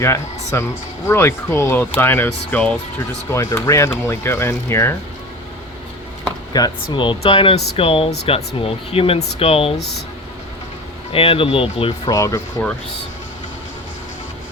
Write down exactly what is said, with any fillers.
Got some really cool little dino skulls, which are just going to randomly go in here. Got some little dino skulls, got some little human skulls, and a little blue frog, of course.